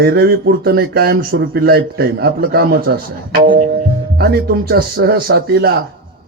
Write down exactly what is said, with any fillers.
रवी पुरतं नाही, कायमस्वरूपी लाईफ टाईम आपलं कामच असं आहे. आणि तुमच्या सहसाथीला